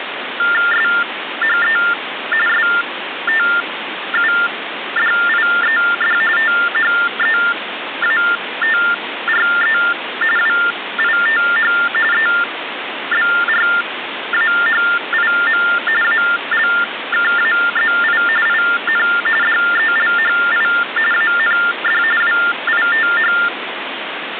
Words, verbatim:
(no speech)